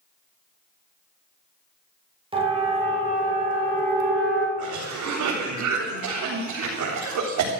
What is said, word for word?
(no speech)